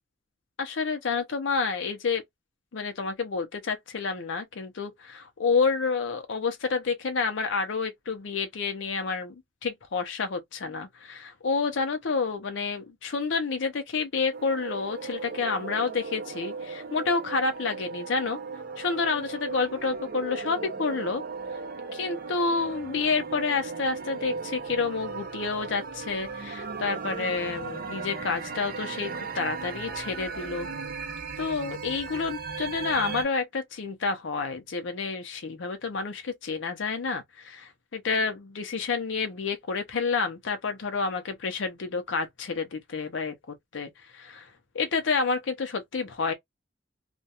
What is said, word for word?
আসলে জানো তো মা, এই যে মানে তোমাকে বলতে চাচ্ছিলাম না, কিন্তু ওর আহ, অবস্থাটা দেখে না আমার আরো একটু বিয়ে টিয়ে নিয়ে আমার ঠিক ভরসা হচ্ছে না। ও জানো তো, মানে সুন্দর নিজে দেখেই বিয়ে করলো ছেলেটাকে, আমরাও দেখেছি। মোটেও খারাপ লাগেনি জানো। সুন্দর আমাদের সাথে গল্প টল্প করলো, সবই করলো। কিন্তু বিয়ের পরে আস্তে আস্তে দেখছি কিরম ও গুটিয়েও যাচ্ছে। তারপরে নিজের কাজটাও তো সে খুব তাড়াতাড়ি ছেড়ে দিল। তো এইগুলোর জন্য না আমারও একটা চিন্তা হয় যে মানে সেইভাবে তো মানুষকে চেনা যায় না। এটা ডিসিশন নিয়ে বিয়ে করে ফেললাম, তারপর ধরো আমাকে প্রেশার দিল কাজ ছেড়ে দিতে বা এ করতে। এটাতে আমার কিন্তু সত্যি ভয়।